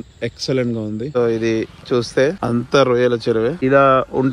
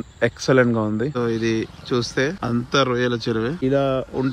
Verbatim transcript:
Excellent గా ఉంది. So ఇది చూస్తే అంతా రొయ్యల చెరువే. ఇలా